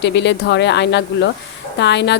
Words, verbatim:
টেবিলে ধরে আয়নাগুলো। তা আয়না